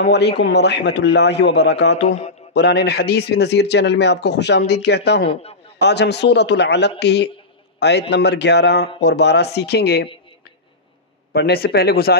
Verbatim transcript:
अस्सलामुअलैकुम वरहमतुल्लाहि वबरकातुह। कुरान एंड हदीस भी नज़ीर चैनल में आपको खुशामदीद कहता हूँ। आज हम सूरतुल अलक़ की आयत नंबर ग्यारह और बारह सीखेंगे। पढ़ने से पहले गुजारिश